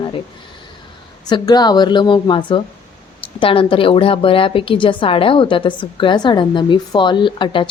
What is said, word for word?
जाणार आहे. सगळं आवरलं मग माझं. त्यानंतर एवढ्या बऱ्यापैकी ज्या साड्या होत्या त्या सगळ्या साड्यांना मी फॉल अटॅच